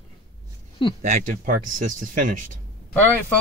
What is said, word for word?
Hmm. The active park assist is finished. All right, folks.